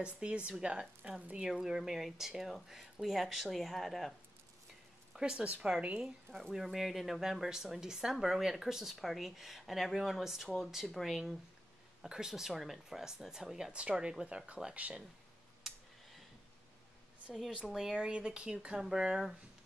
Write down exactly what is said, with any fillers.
These we got um, the year we were married too. We actually had a Christmas party. We were married in November, so in December we had a Christmas party, and everyone was told to bring a Christmas ornament for us, and that's how we got started with our collection. So here's Larry the cucumber.